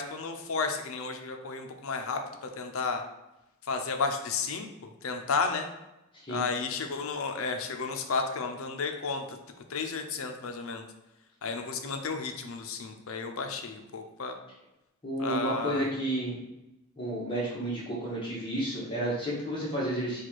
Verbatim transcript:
Quando força, que nem hoje, eu já corri um pouco mais rápido para tentar fazer abaixo de cinco, tentar, né? Sim. Aí chegou, no, é, chegou nos quatro quilômetros, eu não dei conta, com três mil e oitocentos mais ou menos. Aí eu não consegui manter o ritmo dos cinco, aí eu baixei um pouco para... Uma coisa que o médico me indicou quando eu tive isso era sempre que você fazia exercício